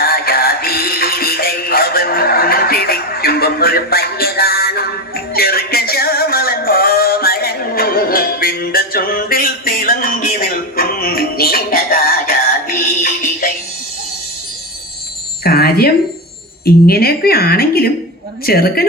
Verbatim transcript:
അവൻ ചിരിക്കുമ്പം ഒരു പയ്യ കാണും ചെറുക്കൻ ശ്യാമളൻ കോമരൻ പിണ്ട ചുണ്ടിൽ തിളങ്ങി നിൽക്കും കാര്യം ഇങ്ങനെയൊക്കെ ആണെങ്കിലും ചെറുക്കൻ